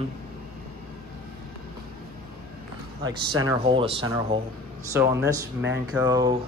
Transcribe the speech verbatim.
like center hole to center hole. So on this Manco